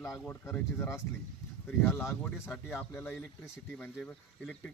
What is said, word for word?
लागवड करायची जर असली तर ह्या लागवडीसाठी आपल्याला इलेक्ट्रिसिटी म्हणजे इलेक्ट्रिक